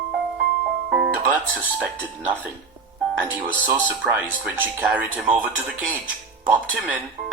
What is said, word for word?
The bird suspected nothing, and he was so surprised when she carried him over to the cage, popped him in,